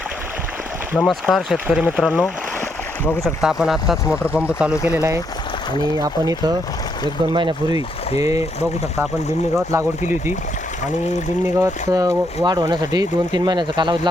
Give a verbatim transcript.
नमस्कार शेतकरी मित्रांनो, बघू शकता आपण आत्ताच मोटर पंप चालू केलेला आहे आणि आपण इथं एक दोन महिन्यापूर्वी हे बघू शकता आपण बिन्नी गवत लागवड केली होती आणि बिन्नी गवत वाढ होण्यासाठी दोन तीन महिन्याचा कालावधी